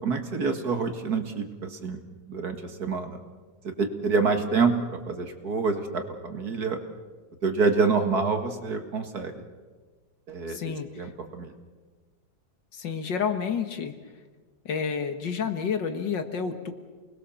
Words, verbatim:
Como é que seria a sua rotina típica, assim, durante a semana? Você te teria mais tempo para fazer as coisas, estar com a família? O teu dia a dia normal você consegue, eh, esse Sim, tempo com a família? sim, geralmente, eh, de janeiro ali até outubro